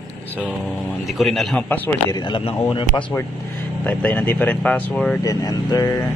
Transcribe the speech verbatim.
So, hindi ko rin alam ang password. Hindi rin alam ng owner password. Type tayo ng different password, then enter.